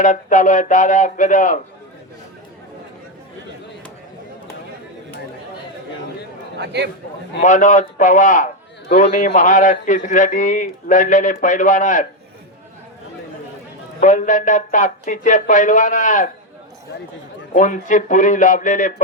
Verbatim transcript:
चालू आहे दादा कदम मनोज पवार दोन्ही महाराष्ट्र केसरीसाठी लढलेले पैलवान आहेत. बलदंडात ताकदीचे पैलवान आहेत. उंची पुरी लाभलेले